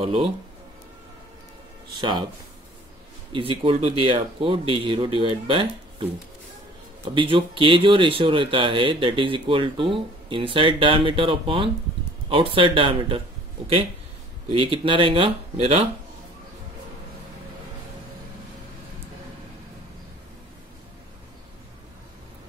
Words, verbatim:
hollow shaft is equal to दिया आपको D zero divide by two. अभी जो के जो रेशियो रहता है that is equal to inside diameter upon outside diameter. Okay, तो ये कितना रहेगा मेरा